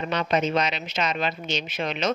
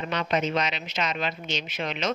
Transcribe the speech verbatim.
మా పరివారం star wars game షోలో